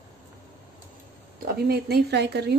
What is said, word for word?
तो अभी मैं इतना ही फ्राई कर रही हूँ।